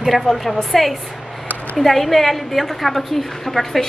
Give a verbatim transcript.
gravando pra vocês. E daí, né, ali dentro acaba que a porta fechada.